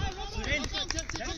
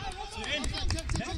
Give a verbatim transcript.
Sunil